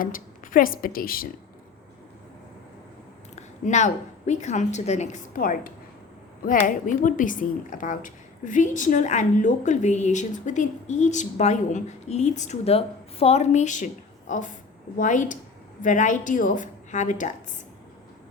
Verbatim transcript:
and precipitation. Now we come to the next part, where we would be seeing about regional and local variations within each biome leads to the formation of wide variety of habitats.